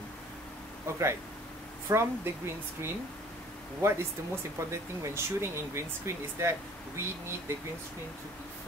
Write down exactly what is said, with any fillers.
Okay, from the green screen, what is the most important thing when shooting in green screen is that we need the green screen to be